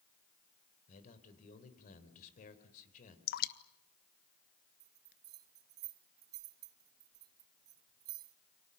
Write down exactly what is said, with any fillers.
I adopted the only plan that despair could suggest.